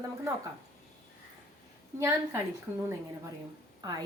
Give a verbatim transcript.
നമുക്ക് നോക്കാം. ഞാൻ കളിക്കുന്നു എന്ന് എങ്ങനെ പറയും? ഐ